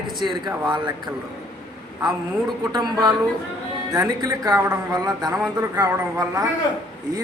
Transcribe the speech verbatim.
చేరిక వాళ్ళ లెక్కల్లో. ఆ మూడు కుటుంబాలు ధనికులు కావడం వల్ల, ధనవంతులు కావడం వల్ల ఈ